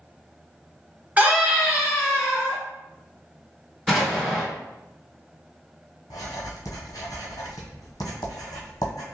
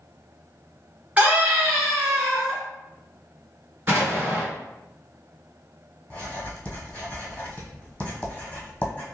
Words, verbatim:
(no speech)